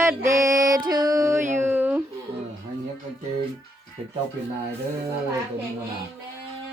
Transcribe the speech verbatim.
birthday to you เออให้เงี้ยก็เจนเป็นเจ้าเป็นนายเด้อตัวนี้มา